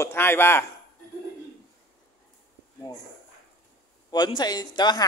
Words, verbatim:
một hai ba một Huấn sẽ cho hai